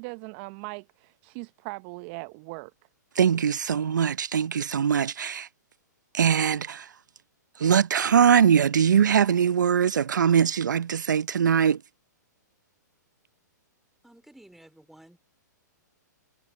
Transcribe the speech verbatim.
doesn't um mic, she's probably at work. Thank you so much. Thank you so much. And LaTanya, do you have any words or comments you'd like to say tonight? Um, good evening, everyone.